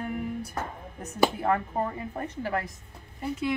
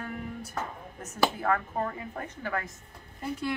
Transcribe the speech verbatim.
And this is the Encore inflation device. Thank you.